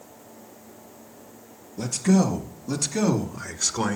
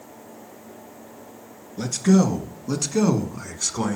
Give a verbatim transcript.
"Let's go, let's go," I exclaimed.